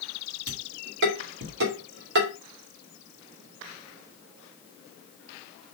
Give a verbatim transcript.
(no speech)